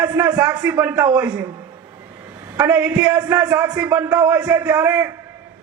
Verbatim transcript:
ઇતિહાસના સાક્ષી બનતા હોય છે અને ઇતિહાસના સાક્ષી બનતા હોય છે ત્યારે